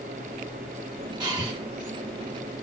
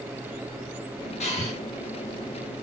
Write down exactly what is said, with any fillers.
(no speech)